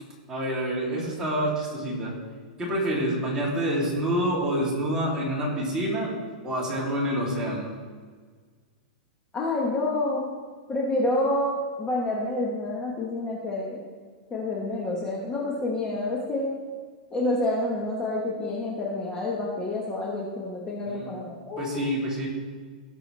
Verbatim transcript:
A ver, a ver, esta estaba chistosita. ¿Qué prefieres, bañarte desnudo o desnuda en una piscina o hacerlo en el océano? Ay, no, prefiero bañarme desnuda en la piscina que, que hacerme en el océano. No, pues qué miedo, es que el océano uno no sabe que tiene enfermedades, bacterias o algo y que uno tenga algo para... Pues sí, pues sí.